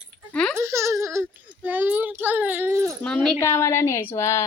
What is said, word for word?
Mummy కావాలని ఏడ్చువా?